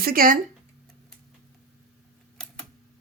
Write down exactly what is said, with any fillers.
Again.